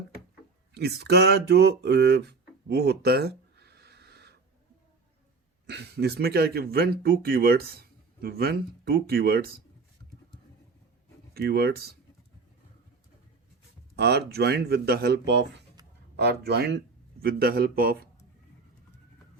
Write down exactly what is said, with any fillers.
इसका जो वो होता है, इसमें क्या है कि when to keywords when to keywords keywords are joined with the help of are joined with the help of